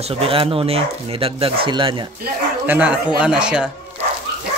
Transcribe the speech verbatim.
Soberano ni nidagdag sila niya. Kana ako ana siya.